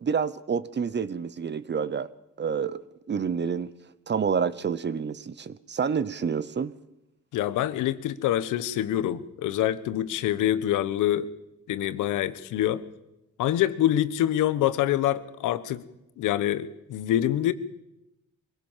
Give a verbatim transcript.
biraz optimize edilmesi gerekiyor aga, e, ürünlerin tam olarak çalışabilmesi için. Sen ne düşünüyorsun? Ya ben elektrikli araçları seviyorum. Özellikle bu çevreye duyarlılığı beni bayağı etkiliyor. Ancak bu lityum iyon bataryalar artık yani verimli